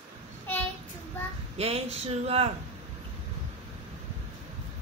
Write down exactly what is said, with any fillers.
耶稣啊！耶稣啊！